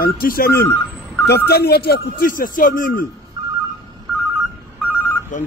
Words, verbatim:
Antisha mimi. Tafutani watu wa kutisha, sio mimi.